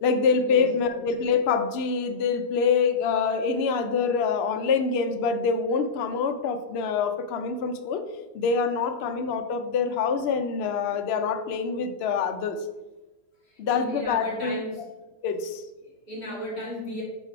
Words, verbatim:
Like they'll play, they'll play PUBG, they'll play uh, any other uh, online games, but they won't come out of the, after coming from school. They are not coming out of their house, and uh, they are not playing with uh, others. That's in the in bad our thing. times Kids. in our times we